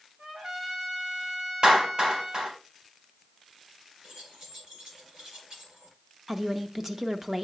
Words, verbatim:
Have you any particular place